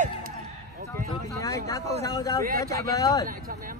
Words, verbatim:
Thôi, thôi sao sao, chạm về ơi.